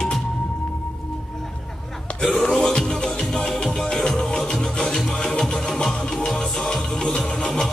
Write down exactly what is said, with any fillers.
(no speech)